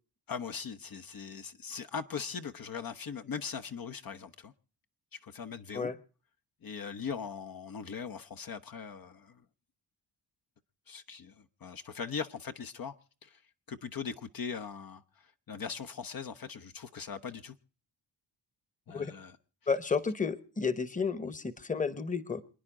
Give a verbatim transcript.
Ah moi aussi, c'est c'est c'est c'est impossible que je regarde un film, même si c'est un film russe par exemple, tu vois? Je préfère mettre V O Ouais. et heu, lire en en anglais ou en français après, heu, ce qui, heu, enfin, je préfère lire en fait l'histoire que plutôt d'écouter un la version française en fait, je je trouve que ça va pas du tout. Ouais. Heu, Bah, surtout qu'il y a des films où c'est très mal doublé, quoi.